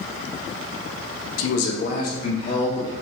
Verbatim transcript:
He was at last compelled